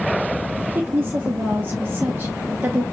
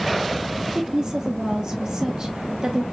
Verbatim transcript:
thickness of the walls was such that the